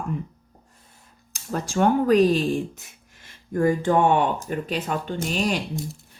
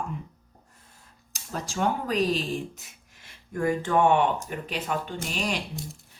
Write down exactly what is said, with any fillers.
What's wrong with your dog? 이렇게 해서 또는